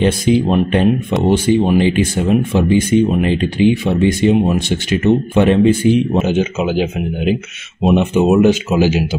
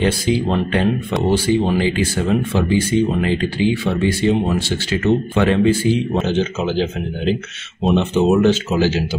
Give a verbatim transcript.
S C one ten, for O C one eighty-seven, for B C one eighty-three, for B C M one sixty-two, for M B C Rajar College of Engineering, one of the oldest college in Tamil